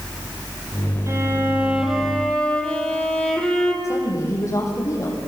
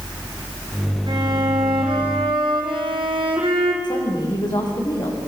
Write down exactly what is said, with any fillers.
Suddenly he was off the wheel.